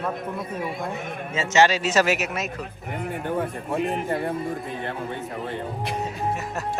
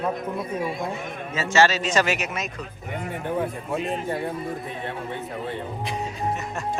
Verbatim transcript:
નાખતું નથી એવું કાંઈ ત્યાં ચારે દિશા એક એક નાખ્યું વેમની દવા છે ખોલીને ત્યાં વેમ દૂર થઈ જાય એમાં પૈસા હોય